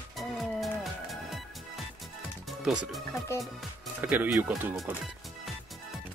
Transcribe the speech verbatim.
うん、どうする？かける。かける。いいよ、カトゥーノかけて。